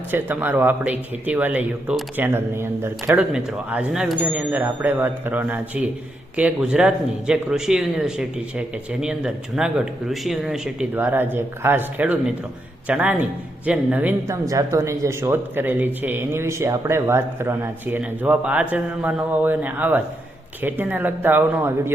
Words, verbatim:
છે તમારો આપણી ખેતીવાડી યુટ્યુબ ચેનલની અંદર। ખેડૂત મિત્રો, આજના વિડીયોની અંદર આપણે વાત કરવાના છીએ કે ગુજરાતની જે કૃષિ યુનિવર્સિટી છે કે જેની અંદર જૂનાગઢ કૃષિ યુનિવર્સિટી દ્વારા જે ખાસ ખેડૂત મિત્રો ચણાની જે નવીનતમ જાતોની જે શોધ કરેલી છે એની વિશે આપણે વાત કરવાના છીએ। અને જો આપ આ ચેનલમાં નવા હોય અને આવા જ ખેતીને લગતા અવનવા વિડીયો